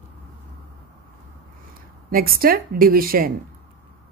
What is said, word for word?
Next, division.